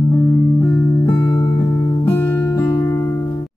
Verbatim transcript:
(no speech)